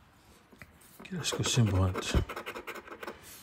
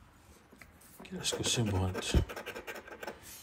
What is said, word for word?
Qu'est-ce que c'est bon?